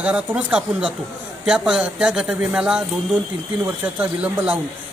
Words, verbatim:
पगारातूनच कापून जातो त्या प त्या गटविम्याला दोन दोन तीन तीन वर्षाचा विलंब लावून